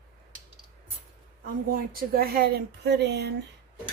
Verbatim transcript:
I'm going to go ahead and put in